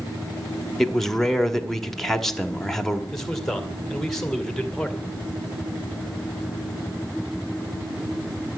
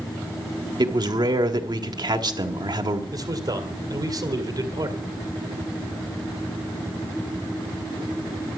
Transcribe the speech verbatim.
It was rare that we could catch them or have a... This was done, and we saluted and parted.